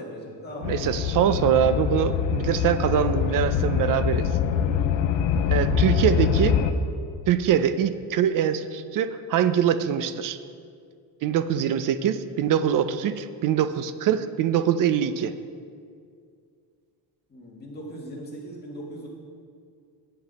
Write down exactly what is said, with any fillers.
Neyse son soru abi. Bunu bilirsen kazandın, bilemezsen beraberiz. Ee, Türkiye'deki Türkiye'de ilk köy enstitüsü hangi yıl açılmıştır? bin dokuz yüz yirmi sekiz, bin dokuz yüz otuz üç, bin dokuz yüz kırk, bin dokuz yüz elli iki. bin dokuz yüz yirmi sekiz, bin dokuz yüz